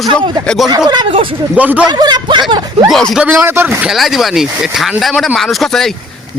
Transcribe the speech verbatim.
গসুটো বিনা মানে তোর ফেলাই দিবানি ঠান্ডায় মোটে মানুষ কথা